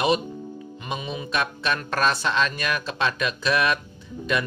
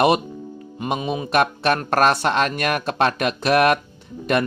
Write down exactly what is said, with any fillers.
Daud mengungkapkan perasaannya kepada Gad dan